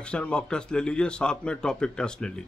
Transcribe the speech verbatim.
एक्शनल mock test ले लीजिए, साथ में टॉपिक टेस्ट ले लीजिए।